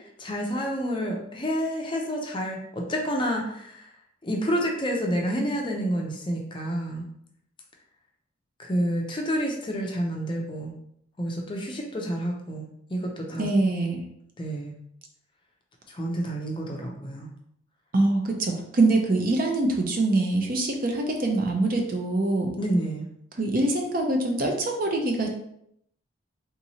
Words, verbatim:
잘 사용을 해 해서 잘 어쨌거나 이 프로젝트에서 내가 해내야 되는 건 있으니까 그 투두 리스트를 잘 만들고 거기서 또 휴식도 잘하고 이것도 다 네. 네. 저한테 달린 거더라고요. 어 그쵸. 근데 그 일하는 도중에 휴식을 하게 되면 아무래도 네네. 그 일 생각을 좀 떨쳐버리기가